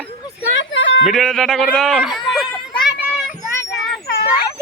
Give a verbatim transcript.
ভিডিওটা টাটা করে দাও।